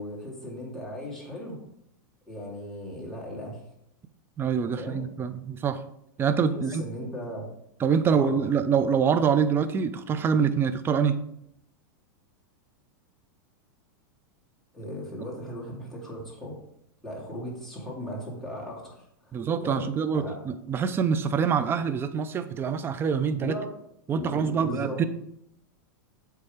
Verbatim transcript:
وتحس ان انت عايش حلو. يعني لا، الاكل. ايوه دي حقيقة فعلا. صح يعني انت بت... تحس ان انت طب انت لو اه لو لو عرضوا عليك دلوقتي تختار حاجه من الاثنين تختار انهي؟ في الوقت الحلو الواحد محتاج شويه صحاب. لا، خروجه الصحاب ما تفك اكتر. بالظبط عشان كده فاهم. بقول لك لا. بحس ان السفريه مع الاهل بالذات مصيف بتبقى مثلا اخرها يومين ثلاثه، وانت خلاص بقى بقى بت... بالظبط.